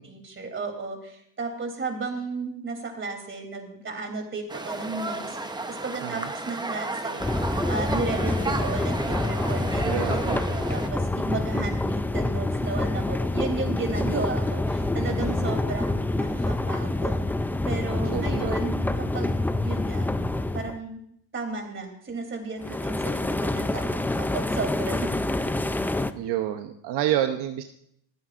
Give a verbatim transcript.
Nature, oo. Tapos habang nasa klase nag-a-annotate ako ng notes, ta's pagkatapos ng klase, ah, nire-review ko ulit yung report na ginawa ko. Tapos yung magha-handwritten notes naman ako, yun yung ginagawa ko. Talagang sobrang nakakapagod. Pero ngayon, kapag yun nga, parang tama na, sinasabihan ko din sarili ko na, "Sobra na." Yun. Ngayon imbis